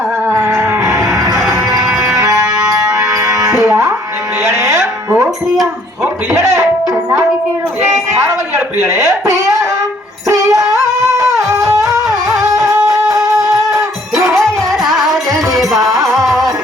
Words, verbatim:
ಪ್ರಿಯಾ ಪ್ರಿಯಳೇ ಓ ಪ್ರಿಯಾ ಓ ಪ್ರಿಯಳೇ ಚೆನ್ನಾಗಿ ಕೇಳು ಸಾರವಾಗಿ ಹೇಳು ಪ್ರಿಯಳೇ ಪ್ರಿಯಾ ಪ್ರಿಯಾ ಹೃದಯ ರಾಜನೇ ಬಾ